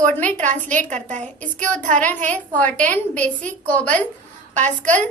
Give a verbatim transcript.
Code में translate करता है। इसके उदाहरण है फॉर्टेन, बेसिक, कोबल, पास्कल,